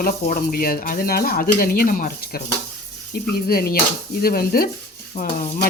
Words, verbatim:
போட முடியாது. அதனால அது தனியாக நம்ம அரைச்சிக்கிறது. இப்போ இது தனியாக இது வந்து